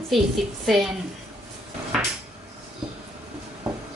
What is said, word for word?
สี่สิบเซน